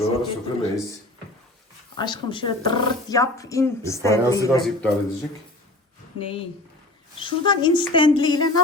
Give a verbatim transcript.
Buraları sökemeyiz. Aşkım şöyle dırırt yap instantly. Fayansı nasıl iptal edecek? Neyi? Şuradan instantly ile